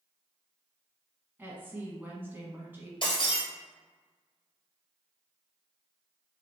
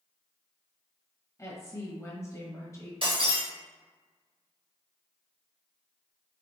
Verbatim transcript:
At sea, Wednesday, March eighteenth.